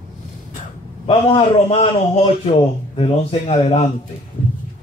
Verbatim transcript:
Vamos a Romanos ocho, del once en adelante.